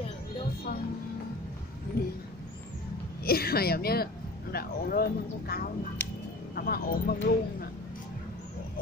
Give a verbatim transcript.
Phân đi mà giống như là ổ rơi mừng có cao nè, nó mà ổ mừng luôn nè.